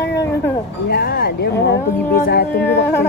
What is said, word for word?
Ya, dia mau pergi pizza, tunggu waktu.